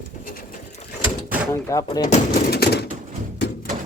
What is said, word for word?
કારણ કે આપણે